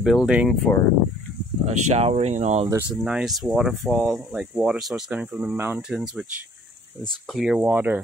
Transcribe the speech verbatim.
building for uh, showering and all. There's a nice waterfall, like water source coming from the mountains, which is clear water.